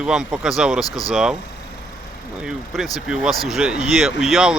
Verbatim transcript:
Вам показав, розказав. Ну і в принципі у вас вже є уявлення.